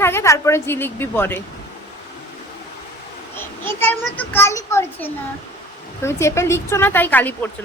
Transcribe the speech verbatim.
আগে তারপরে জি লিখবি পরে। এটার মতো কালি পড়ছে না, তুমি চেপে লিখছো না তাই কালি পড়ছে।